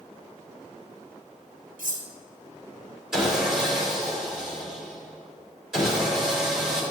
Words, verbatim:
(no speech)